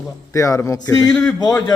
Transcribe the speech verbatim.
ਤਿਆਰ ਮੌਕੇ ਸੀਲ ਵੀ ਬਹੁਤ